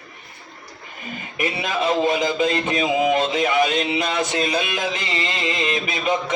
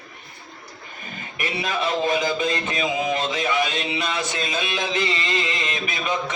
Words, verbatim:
إن أول بيت وضع للناس للذي ببكة